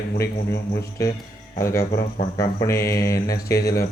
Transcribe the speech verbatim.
முடிக்க முடியும் முடிச்சுட்டு அதுக்கப்புறம் கம்பெனி என்ன ஸ்டேஜில்